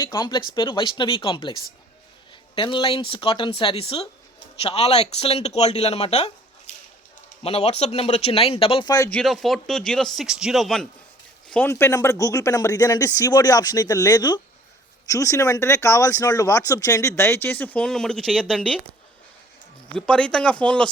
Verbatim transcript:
Complex పేరు Vaishnavi complex. Ten lines cotton saris, చాలా excellent క్వాలిటీలు అనమాట. మన వాట్సాప్ నెంబర్ వచ్చి nine double five zero four two zero six zero one. PhonePe number, Google pay number ఇదేనండి. COD option అయితే లేదు. చూసిన వెంటనే కావాల్సిన వాళ్ళు వాట్సాప్ చేయండి, దయచేసి ఫోన్లు మడుగు చేయొద్దండి. విపరీతంగా ఫోన్లు